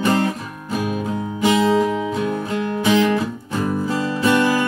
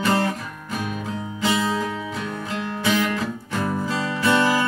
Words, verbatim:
(no speech)